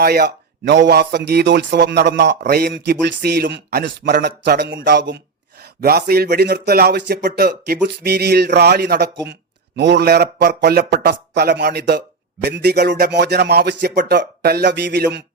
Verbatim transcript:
ായ നോവ സംഗീതോത്സവം നടന്ന റെയിം കിബുത്സിയിലും അനുസ്മരണ ചടങ്ങുണ്ടാകും. ഗാസയിൽ വെടിനിർത്തൽ ആവശ്യപ്പെട്ട് കിബുത്സ് ബീരിയിൽ റാലി നടക്കും. നൂറിലേറെ പേർ കൊല്ലപ്പെട്ട സ്ഥലമാണിത്. ബന്ദികളുടെ മോചനം ആവശ്യപ്പെട്ട് ടെൽ അവീവിലും